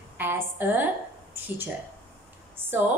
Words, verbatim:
as a teacher. So